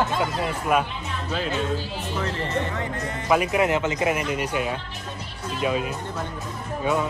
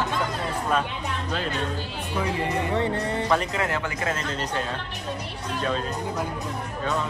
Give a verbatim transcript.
Setelah gue ini, gue ini paling keren ya, paling keren Indonesia ya sejauh ini. Ini paling keren. Yo,